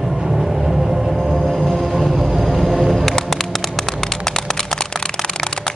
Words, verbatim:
(no speech)